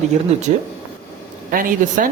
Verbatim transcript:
இருந்துச்சு. அண்ட் இது சன்